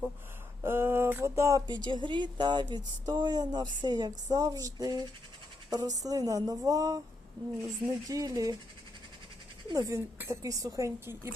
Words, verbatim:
Вода підігріта, відстояна, все як завжди. Рослина нова, з неділі. Ну, він такий сухенький і